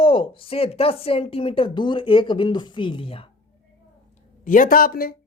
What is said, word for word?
से दस सेंटीमीटर दूर एक बिंदु P लिया, दिया था आपने।